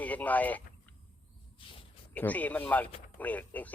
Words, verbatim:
นิดหน่อยเอฟซีมันมาเรียก